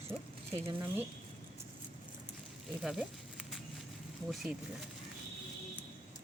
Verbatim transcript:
সেই জন্য আমি এইভাবে বসিয়ে দিলাম।